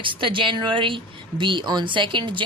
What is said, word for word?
sixth January, B on second January.